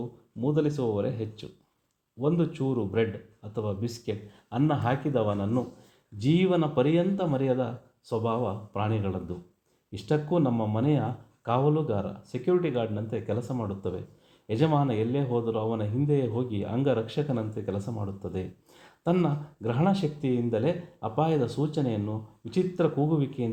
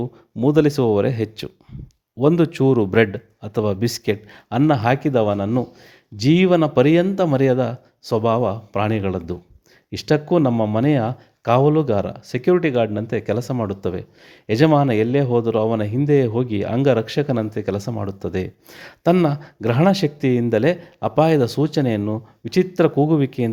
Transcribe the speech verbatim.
ಮೂದಲಿಸುವವರೇ ಹೆಚ್ಚು. ಒಂದು ಚೂರು ಬ್ರೆಡ್ ಅಥವಾ ಬಿಸ್ಕೆಟ್ ಅನ್ನ ಹಾಕಿದವನನ್ನು ಜೀವನ ಪರ್ಯಂತ ಮರೆಯದ ಸ್ವಭಾವ ಪ್ರಾಣಿಗಳದ್ದು. ಇಷ್ಟಕ್ಕೂ ನಮ್ಮ ಮನೆಯ ಕಾವಲುಗಾರ ಸೆಕ್ಯೂರಿಟಿ ಗಾರ್ಡ್ನಂತೆ ಕೆಲಸ ಮಾಡುತ್ತವೆ. ಯಜಮಾನ ಎಲ್ಲೇ ಹೋದರೂ ಅವನ ಹಿಂದೆಯೇ ಹೋಗಿ ಅಂಗರಕ್ಷಕನಂತೆ ಕೆಲಸ ಮಾಡುತ್ತದೆ. ತನ್ನ ಗ್ರಹಣ ಶಕ್ತಿಯಿಂದಲೇ ಅಪಾಯದ ಸೂಚನೆಯನ್ನು ವಿಚಿತ್ರ ಕೂಗುವಿಕೆಯಿಂದ